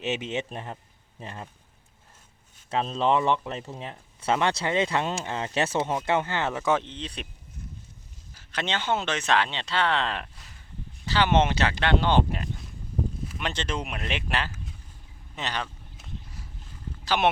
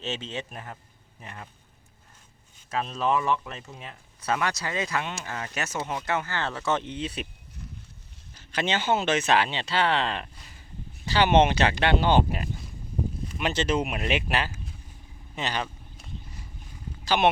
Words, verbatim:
เอ บี เอส นะครับเนี่ยครับกันล้อล็อกอะไรพวกนี้สามารถใช้ได้ทั้งแก๊สโซฮอล์เก้าสิบห้าแล้วก็ อี ยี่สิบ คันนี้ห้องโดยสารเนี่ยถ้าถ้ามองจากด้านนอกเนี่ยมันจะดูเหมือนเล็กนะเนี่ยครับถ้ามอง